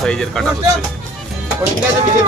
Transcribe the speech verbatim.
সাইজের কাটা হচ্ছে।